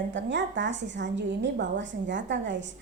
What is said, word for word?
Dan ternyata si Sanju ini bawa senjata guys.